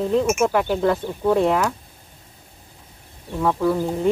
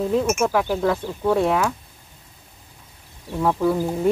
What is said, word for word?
Ini ukur pakai gelas ukur ya, lima puluh mili.